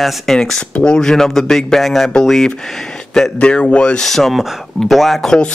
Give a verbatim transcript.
an explosion of the Big Bang, I believe, that there was some black hole